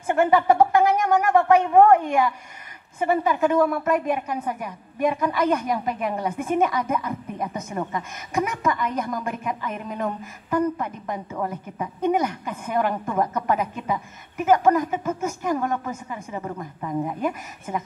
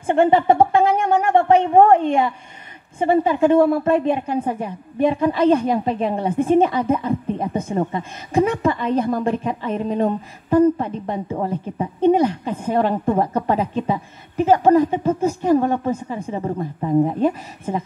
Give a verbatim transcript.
Sebentar, tepuk tangannya mana Bapak Ibu? Iya. Sebentar, kedua mempelai biarkan saja. Biarkan ayah yang pegang gelas. Di sini ada arti atau siloka. Kenapa ayah memberikan air minum tanpa dibantu oleh kita? Inilah kasih orang tua kepada kita. Tidak pernah terputuskan walaupun sekarang sudah berumah tangga ya. Silakan.